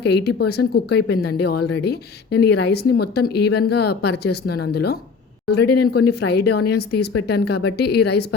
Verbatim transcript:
Eighty percent cook అయిపోయిందండి already. నేను ఈ రైస్ని మొత్తం ఈవెన్గా పరిచేస్తున్నాను. అందులో ఆల్రెడీ నేను కొన్ని ఫ్రైడ్ ఆనియన్స్ తీసి పెట్టాను కాబట్టి ఈ రైస్